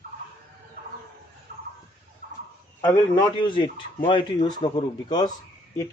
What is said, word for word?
I will not use it. মই এইটো use নকৰোঁ because it